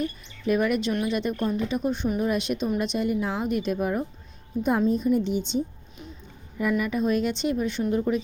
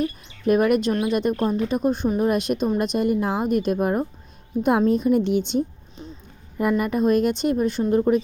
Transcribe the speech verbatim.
ফ্লেভারের জন্য, যাতে গন্ধটা খুব সুন্দর আসে। তোমরা চাইলে নাও দিতে পারো, কিন্তু আমি এখানে দিয়েছি। রান্নাটা হয়ে গেছে, এবারে সুন্দর করে